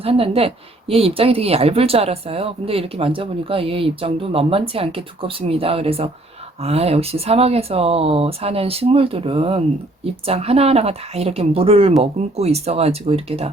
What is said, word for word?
샀는데 얘 입장이 되게 얇을 줄 알았어요. 근데 이렇게 만져보니까 얘 입장도 만만치 않게 두껍습니다. 그래서 아, 역시 사막에서 사는 식물들은 입장 하나하나가 다 이렇게 물을 머금고 있어가지고 이렇게 다